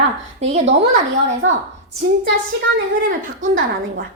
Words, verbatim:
근데 이게 너무나 리얼해서 진짜 시간의 흐름을 바꾼다라는 거야.